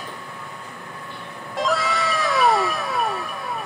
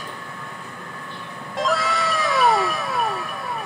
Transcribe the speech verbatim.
(no speech)